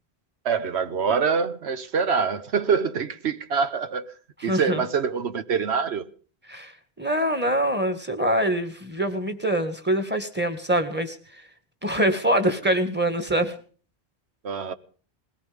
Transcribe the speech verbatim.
É, agora é esperar. Tem que ficar. Isso aí, mas você levou no veterinário? Não, não, sei lá, ele já vomita as coisas faz tempo, sabe? Mas, pô, é foda ficar limpando, sabe? Ah.